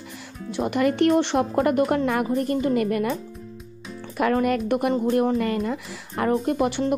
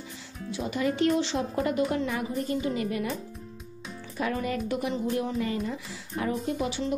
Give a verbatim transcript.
যথারীতি ও সব কটা দোকান না ঘুরে কিন্তু নেবে না, কারণ এক দোকান ঘুরে ও নেয় না, আর ওকে পছন্দ